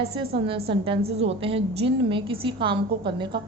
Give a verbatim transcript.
ऐसे सेंटेंसेस होते हैं जिनमें किसी काम को करने का